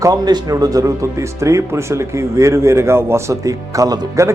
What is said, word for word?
Combination ఇవ్వడం జరుగుతుంది. స్త్రీ పురుషులకి వేరువేరుగా వసతి కలదు.